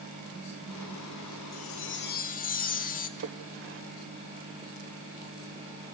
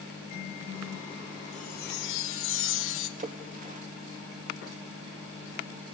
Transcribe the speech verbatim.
(no speech)